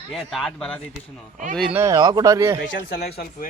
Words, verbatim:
ಏ ತಾಟ್ ಬರದೈತಿ ಸುನು ಅದು ಇನ್ನ ಯಾವಾಗ ಕೊಡಾರಿ ಸ್ಪೆಷಲ್ ಸಲಾಗಿ ಸ್ವಲ್ಪ